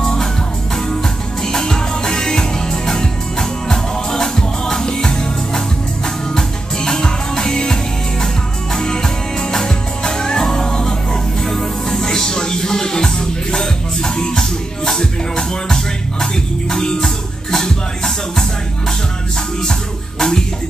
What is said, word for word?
So tight, I'm trying to squeeze through. When we hit the